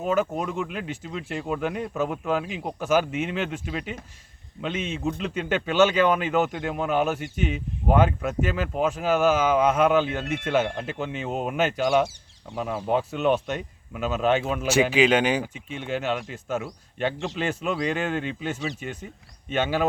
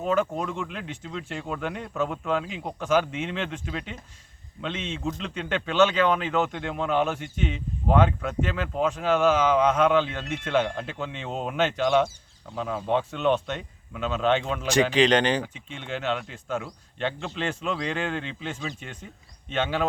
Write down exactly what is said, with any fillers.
కూడా కోడిగుడ్లని డిస్ట్రిబ్యూట్ చేయకూడదని ప్రభుత్వానికి ఇంకొకసారి దీని మీద దృష్టి పెట్టి మళ్ళీ ఈ గుడ్లు తింటే పిల్లలకి ఏమన్నా ఇదవుతుందేమో అని ఆలోచించి వారికి ప్రత్యేకమైన పోషక ఆహారాలు అందించేలాగా, అంటే కొన్ని ఉన్నాయి చాలా మన బాక్సుల్లో వస్తాయి, మన మన రాగి వంటలు చిక్కీలు కానీ చిక్కీలు కానీ అలాంటి ఇస్తారు. ఎగ్ ప్లేస్లో వేరే రీప్లేస్మెంట్ చేసి ఈ అంగన్వాడీ